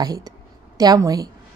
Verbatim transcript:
आहेत. त्यामुळे